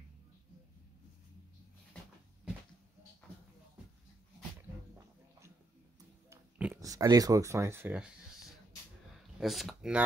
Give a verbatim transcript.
At least works fine, so yes. Let's now.